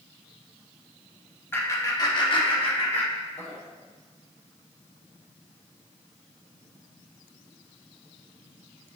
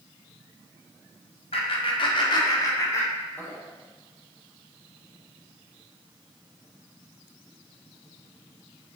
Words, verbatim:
(no speech)